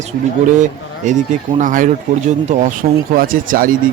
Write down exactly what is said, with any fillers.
শুরু করে এদিকে কোনা হাই রোড পর্যন্ত অসংখ্য আছে চারিদিকে।